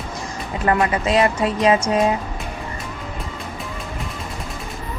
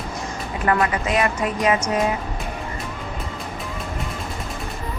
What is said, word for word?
એટલા માટે તૈયાર થઈ ગયા છે।